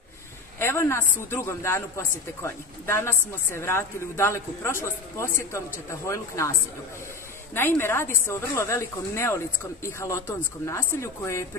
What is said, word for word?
Evo nas u drugom danu posjete Konji. Danas smo se vratili u daleku prošlost posjetom Četahojluk naselju. Naime, radi se o vrlo velikom neolitskom i halotonskom naselju koje je